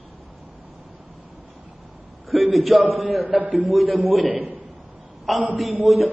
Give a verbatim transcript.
khơi người cho đắp từ môi tới môi đấy ông ti môi